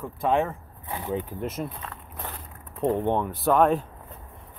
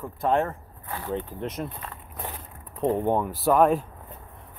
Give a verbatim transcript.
Cook tire in great condition. Pull along the side.